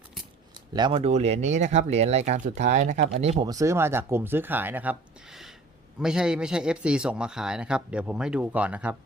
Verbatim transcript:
แล้วมาดูเหรียญนี้นะครับเหรียญรายการสุดท้ายนะครับอันนี้ผมซื้อมาจากกลุ่มซื้อขายนะครับไม่ใช่ไม่ใช่ เอฟ ซี ส่งมาขายนะครับเดี๋ยวผมให้ดูก่อนนะครับ